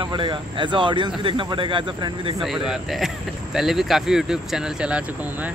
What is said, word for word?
पड़ेगा, as a audience भी देखना पड़ेगा, एज अ फ्रेंड भी देखना पड़ेगा। बात है। पहले भी काफ़ी यूट्यूब चैनल चला चुका हूँ मैं।